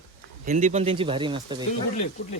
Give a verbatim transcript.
हिंदी पण त्यांची भारी मस्त काही. कुठले कुठले